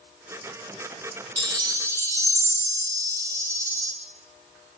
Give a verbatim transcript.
(no speech)